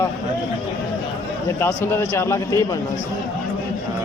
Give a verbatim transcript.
ਜੇ दस ਹੁੰਦੇ ਤਾਂ चार ਲੱਖ तीह बनना।